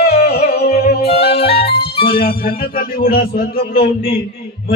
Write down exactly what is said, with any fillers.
మరి ఆ కన్న తల్లి కూడా స్వర్గంలో ఉండి